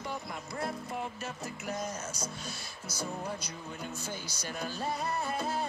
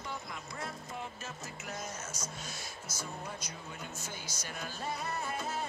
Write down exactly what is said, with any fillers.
But my breath fogged up the glass, and so I drew a new face and I laughed.